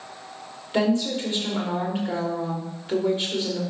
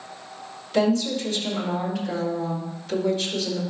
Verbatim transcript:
Then Sir Tristram unarmed Galleron, the which was in the